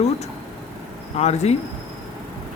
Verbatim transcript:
root R G